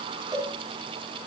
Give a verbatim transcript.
(no speech)